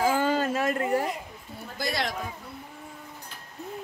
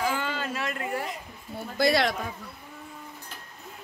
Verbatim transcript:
ನೋಡ್ರಿ ಬೈದಾಳ ಪಾಪ